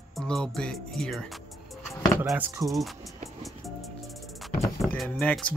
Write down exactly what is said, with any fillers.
a little bit here. So that's cool. Then next